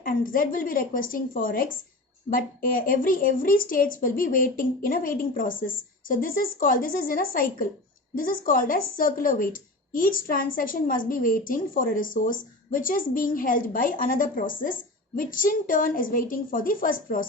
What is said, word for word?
and Z will be requesting for X, but uh, every every states will be waiting in a waiting process. So this is called, this is in a cycle. This is called as circular wait. Each transaction must be waiting for a resource which is being held by another process, which in turn is waiting for the first process.